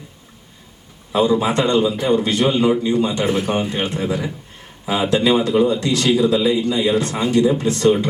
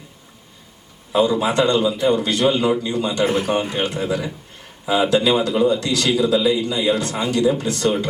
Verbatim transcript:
ಅವರು ಮಾತಾಡಲ್ವಂತೆ, ಅವ್ರು ವಿಜುವಲ್ ನೋಡಿ ನೀವು ಮಾತಾಡಬೇಕು ಅಂತ ಹೇಳ್ತಾ ಇದ್ದಾರೆ. ಧನ್ಯವಾದಗಳು. ಅತಿ ಶೀಘ್ರದಲ್ಲೇ ಇನ್ನು ಎರಡು ಸಾಂಗ್ ಇದೆ ಪ್ಲಸ್